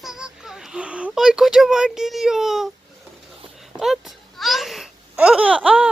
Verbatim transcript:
Ay kocaman geliyor. At. Aa, aa.